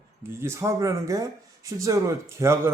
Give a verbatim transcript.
이 사업이라는 게 실제로 계약을